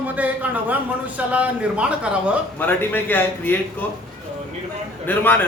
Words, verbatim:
मध्ये एका नव्या मनुष्याला निर्माण करावं। मराठी में क्या है क्रिएट को निर्माण निर्माण